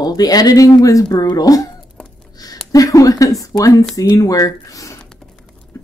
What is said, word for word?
The editing was brutal. There was one scene where